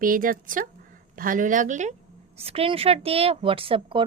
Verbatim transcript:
পেয়ে যাচ্ছ। ভালো লাগলে স্ক্রিনশট দিয়ে হোয়াটসঅ্যাপ করো।